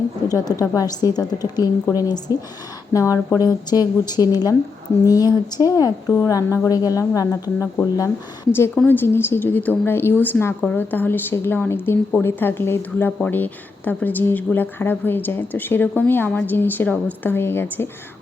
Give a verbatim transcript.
তো যতটা পারছি ততটা ক্লিন করে নিয়েছি। নেওয়ার পরে হচ্ছে গুছিয়ে নিলাম, নিয়ে হচ্ছে একটু রান্না করে গেলাম, রান্না টান্না করলাম। যে কোনো জিনিসই যদি তোমরা ইউজ না করো তাহলে সেগুলো অনেক দিন পরে থাকলে ধুলা পড়ে, তারপরে জিনিসগুলো খারাপ হয়ে যায়। তো সেরকমই আমার জিনিসের অবস্থা হয়ে গেছে।